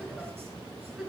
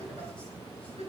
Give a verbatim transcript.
(no speech)